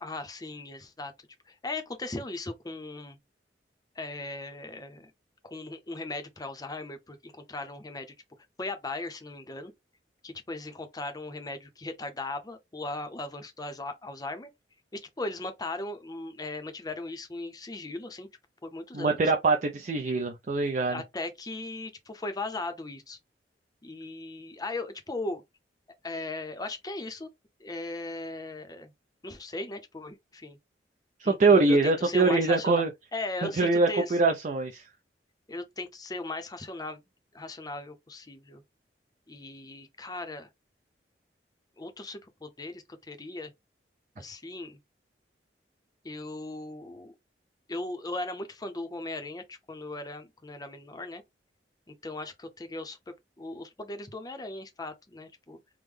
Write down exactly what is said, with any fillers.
Ah, sim, exato. Tipo, é, aconteceu isso com, é, com um remédio para Alzheimer, porque encontraram um remédio, tipo, foi a Bayer, se não me engano, que, tipo, eles encontraram um remédio que retardava o, a- o avanço do Alza- Alzheimer. E, tipo, eles mataram, hum, é, mantiveram isso em sigilo, assim, tipo, por muitos Manter anos. a pata de sigilo, tô ligado. Até que, tipo, foi vazado isso. E aí eu, tipo, é, eu acho que é isso. É, não sei, né? Tipo, enfim. São Eu, eu teorias, né? tento São ser o mais teorias da, co- racional. É, são eu teorias sinto da ter. conspirações. Eu tento ser o mais racional, racionável possível. E, cara, outros superpoderes que eu teria, assim, eu. Eu, eu era muito fã do Homem-Aranha, tipo, quando eu era, quando eu era menor, né? Então acho que eu teria os, super, os poderes do Homem-Aranha, em fato, né? Tipo,